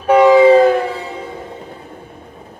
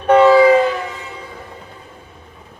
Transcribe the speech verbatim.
(no speech)